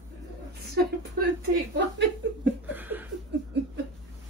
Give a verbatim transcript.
Should I put a tape on it?